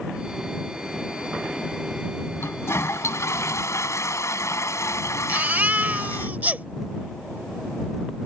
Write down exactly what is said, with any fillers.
(no speech)